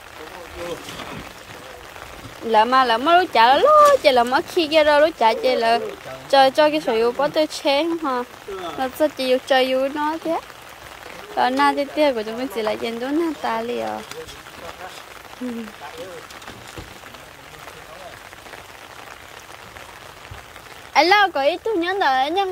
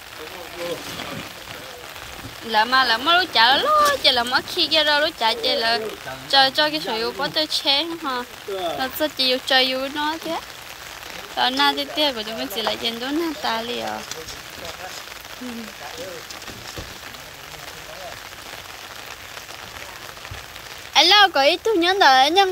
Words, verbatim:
là mà là mới trả lố chỉ là mới khi kia rồi trả chỉ là cho cho cái sợi có tới chén ha nó sẽ chỉ chơi nó chứ đó na thì tiếc của tụi mình chỉ là trên đó na ta liền anh lo có ít thu nhớ đời nhân